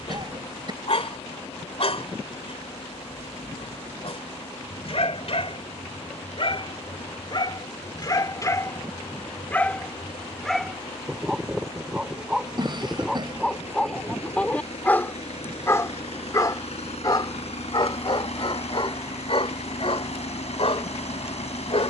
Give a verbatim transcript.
(no speech)